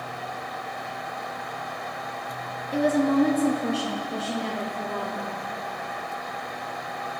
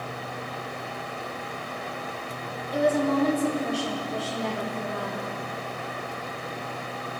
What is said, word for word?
It was a moment's impression that she never forgot.